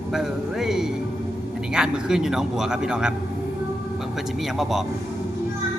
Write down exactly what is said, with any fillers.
เอ้ยอันนี้งานมื้อคืนอยู่หนองบัวครับพี่น้องครับเพิ่นเพิ่นสิมีหยังมาบอก